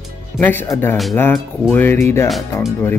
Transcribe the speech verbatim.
Next adalah Querida tahun dua ribu